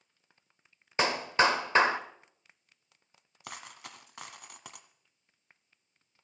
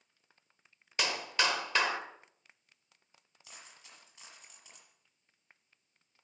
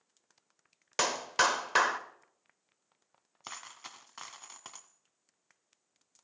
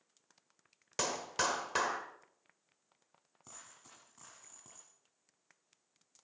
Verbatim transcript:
(no speech)